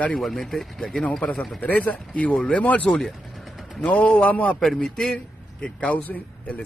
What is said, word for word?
Igualmente, de aquí nos vamos para Santa Teresa y volvemos al Zulia. No vamos a permitir que causen el